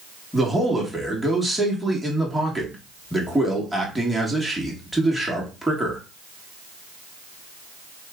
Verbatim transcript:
The whole affair goes safely in the pocket, the quill acting as a sheath to the sharp pricker.